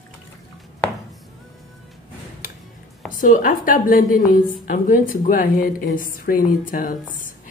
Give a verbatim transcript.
So after blending it, I'm going to go ahead and strain it out.